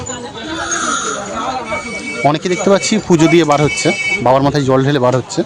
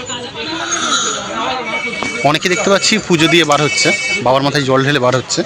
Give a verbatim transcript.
অনেকে দেখতে পাচ্ছি পুজো দিয়ে বার হচ্ছে, বাবার মাথায় জল ঢেলে বার হচ্ছে।